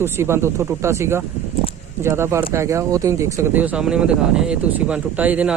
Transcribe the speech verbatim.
ਤੁਸੀਂ ਬੰਦ ਉੱਥੋਂ ਟੁੱਟਾ ਸੀਗਾ, ਜ਼ਿਆਦਾ ਭਾਰ ਪੈ ਗਿਆ। ਉਹ ਤੁਸੀਂ ਦੇਖ ਸਕਦੇ ਹੋ ਸਾਹਮਣੇ ਮੈਂ ਦਿਖਾ ਰਿਹਾ, ਇਹ ਤੁਸੀਂ ਬੰਦ ਟੁੱਟਾ। ਇਹਦੇ ਨਾਲ